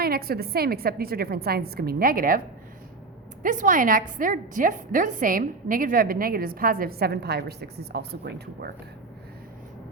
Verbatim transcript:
y and x are the same, except these are different signs. It's going to be negative. This y and x, they're diff. They're the same. Negative divided by negative is positive. seven pi over six is also going to work.